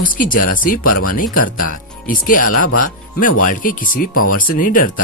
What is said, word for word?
उसकी जरा सी परवाह नहीं करता। इसके अलावा मैं वर्ल्ड के किसी भी पावर से नहीं डरता।